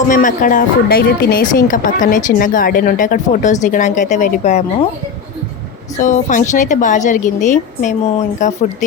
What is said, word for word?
మేము అక్కడ ఫుడ్ అయితే తినేసి ఇంకా పక్కనే చిన్న గార్డెన్ ఉంటే అక్కడ ఫొటోస్ దిగడానికి అయితే వెళ్ళిపోయాము. సో ఫంక్షన్ అయితే బాగా జరిగింది. మేము ఇంకా ఫుడ్